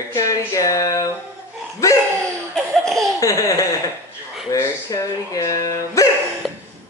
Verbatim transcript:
Cody go? Where'd Cody go?